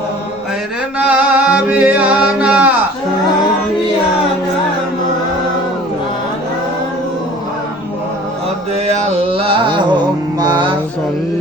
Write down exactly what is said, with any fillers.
Aire Nabiana Nabiana Maulana Muhammad Allahumma